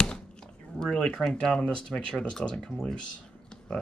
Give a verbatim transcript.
Really crank down on this to make sure this doesn't come loose.